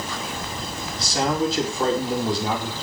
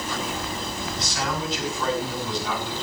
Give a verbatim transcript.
The sound which had frightened them was not